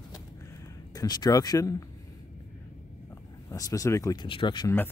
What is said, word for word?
construction, uh, specifically construction methodology.